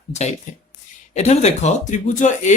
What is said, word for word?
যাইতে। ଏଠାରେ ଦେଖ ତ୍ରିଭୁଜ